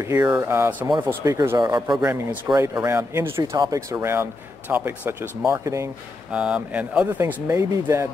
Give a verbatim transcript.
Here, uh, some wonderful speakers. Our, our programming is great around industry topics, around topics such as marketing, um, and other things maybe that